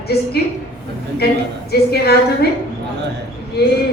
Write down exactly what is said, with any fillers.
जिसके जिसके रात में ये